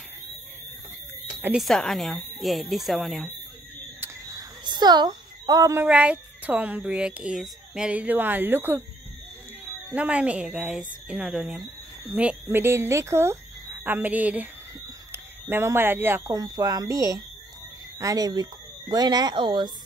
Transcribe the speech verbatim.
This one here. Yeah, this one here. So, all my right thumb break is me did the one look up. No mind me here, guys. You know don't you? Me me did little and me did my mother did a come for and be and then we go in our house